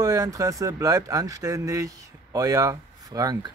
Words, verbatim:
Euer Interesse, bleibt anständig, euer Frank.